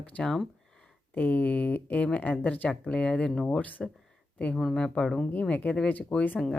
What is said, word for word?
Charm ਤੇ ਇਹ ਮੈਂ ਇੱਧਰ ਚੱਕ ਲਿਆ ਇਹਦੇ ਨੋਟਸ ਤੇ ਹੁਣ ਮੈਂ ਪੜੂੰਗੀ। ਮੈਂ ਕਿਹਾ ਇਹਦੇ ਵਿੱਚ ਕੋਈ ਸੰਗਾ